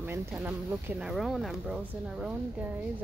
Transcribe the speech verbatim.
And I'm looking around, I'm browsing around, guys.